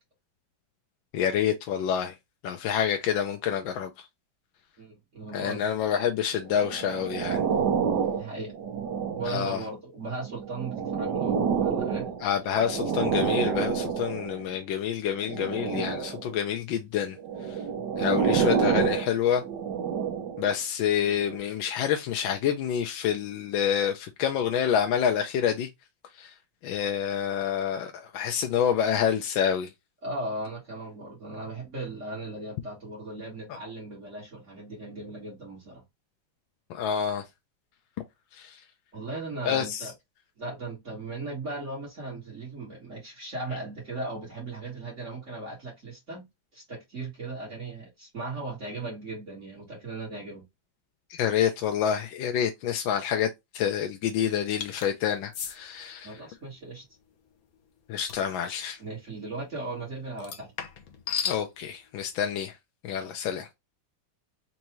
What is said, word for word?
يا ريت والله، لو في حاجة كده ممكن اجربها. مم. انا يعني انا برضه. ما بحبش الدوشة اوي يعني. دي حقيقة. وانا اه. برضه بهاء سلطان بتتفرج له على اغاني. آه، بهاء سلطان جميل، بهاء سلطان جميل جميل جميل يعني، صوته جميل جدا يعني، وليه شوية أغاني حلوة. بس آه، م- مش عارف، مش عاجبني في ال في الكام أغنية اللي عملها الأخيرة دي. آه، بحس إن هو بقى هلس أوي. اه انا كمان برضه، انا بحب الاغاني القديمه بتاعته برضه، اللي هي بنتعلم ببلاش والحاجات دي كانت جميله جدا بصراحه. اه. والله ده انا انت. بس لا ده انت بما انك بقى اللي هو مثلا ليك مالكش في الشعب قد كده او بتحب الحاجات الهاديه، انا ممكن ابعت لك لستة لستة كتير كده اغاني تسمعها وهتعجبك جدا، يعني متاكد انها تعجبك. يا ريت والله، يا ريت نسمع الحاجات الجديدة دي اللي فايتانا. خلاص ماشي قشطه. قشطة يا معلم. نقفل دلوقتي واول ما تقفل هبعتها لك. اوكي، مستنيه. يلا سلام.